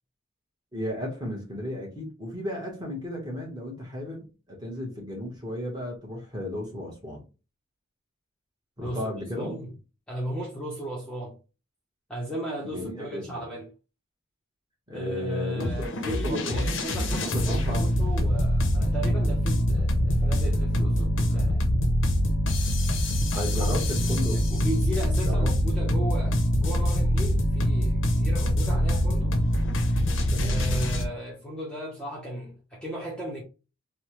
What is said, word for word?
هي ادفى من اسكندريه اكيد، وفي بقى ادفى من كده كمان لو انت حابب تنزل في الجنوب شويه بقى تروح الاقصر واسوان. رحتها الأقصر قبل كده؟ وأسوان. أنا بموت في الأقصر وأسوان. أنا زي ما الأقصر دي ما جميله جاتش على جدا. بالي. آه، الاقصر آه، الاقصر في واسوان كذا خطة بصراحه. بصراحة برضه. آه، أنا تقريبا لفيت آه، الفنادق اللي في الأقصر كلها يعني. طيب جربت الفندق؟ وفي جزيرة أساسا جربت. موجودة جوه جوه نهر النيل، في جزيرة موجودة عليها فندق. تمام. آه، الفندق ده بصراحة كان أكنه حتة من